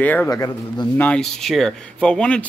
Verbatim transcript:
chair. I got the nice chair. If I wanted